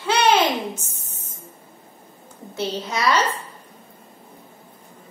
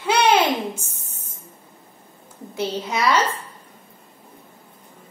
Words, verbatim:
hands. They have